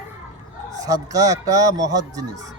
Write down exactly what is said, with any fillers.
সাদকা একটা মহৎ জিনিস।